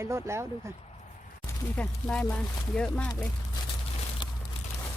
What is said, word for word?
รถแล้วดูค่ะนี่ค่ะได้มาเยอะมากเลย